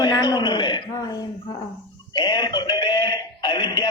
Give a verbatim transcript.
નાનો હોય હા એમ હા એમ મોટે બેન અવિદ્યા